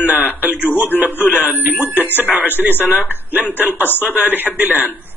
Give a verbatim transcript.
أن الجهود المبذولة لمدة سبعة وعشرين سنة لم تلقى الصدى لحد الآن.